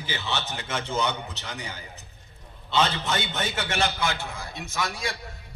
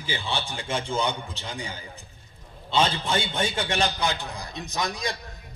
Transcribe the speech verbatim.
के हाथ लगा जो आग बुझाने आए थे। आज भाई भाई का गला काट रहा है। इंसानियत